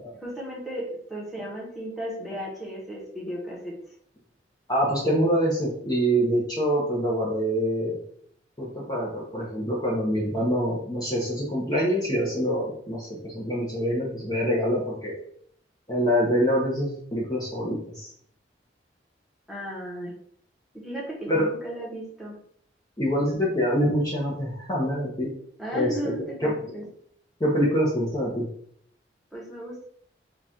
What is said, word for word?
Justamente pues, se llaman cintas V H S, videocassettes. Ah, pues tengo uno de ese. Y de hecho, pues lo guardé justo para, por ejemplo, cuando mi hermano, no sé, hace su cumpleaños y dárselo, no sé, por ejemplo, a mi sobrina, pues voy a regalo porque en la de la de sus películas favoritas. Ay, y fíjate que Pero, yo nunca la he visto. Igual siento que hable mucho, no te hablan a ti. Ah, este, no, no te ¿qué, ¿Qué películas te gustan a ti? Pues me gusta.